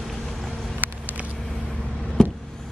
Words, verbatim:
(no speech)